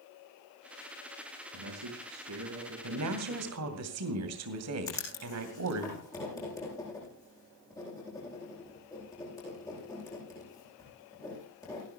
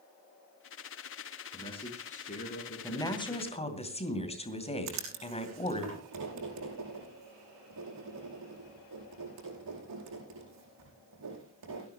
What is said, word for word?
The master has called the seniors to his aid, and I ordered...